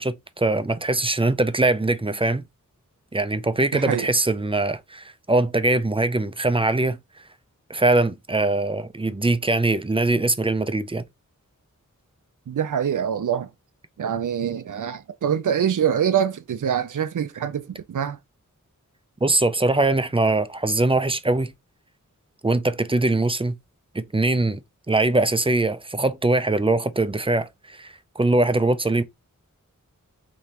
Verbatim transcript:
ماتشات آه، ما تحسش ان انت بتلاعب نجم، فاهم؟ يعني مبابي دي كده حقيقة. بتحس ان اه آه، انت جايب مهاجم خامة عالية فعلا، آه يديك يعني النادي اسم ريال مدريد يعني. دي حقيقة والله. يعني آه، طب انت ايش ايه رأيك في الدفاع؟ انت شايفني في حد في الدفاع؟ بص، هو بصراحة يعني احنا حظنا وحش قوي، وانت بتبتدي الموسم اتنين لعيبة أساسية في خط واحد اللي هو خط الدفاع، كل واحد رباط صليب.